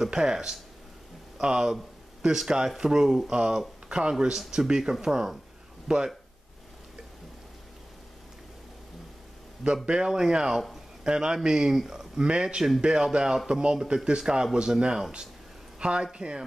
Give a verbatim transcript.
the past. Uh, this guy through uh, Congress to be confirmed. But the bailing out, and I mean Manchin bailed out the moment that this guy was announced. Hyde Camp